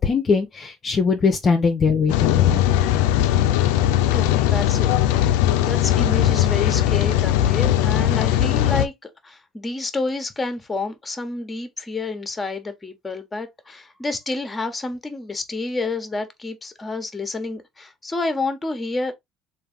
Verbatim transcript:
thinking she would be standing there waiting. Okay, that's that's image is very scary, Tanvir, and I feel like these stories can form some deep fear inside the people, but they still have something mysterious that keeps us listening. So I want to hear